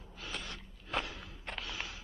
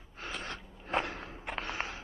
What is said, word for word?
(no speech)